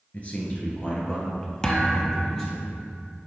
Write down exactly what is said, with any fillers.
It seems to be quite abundant in the northeastern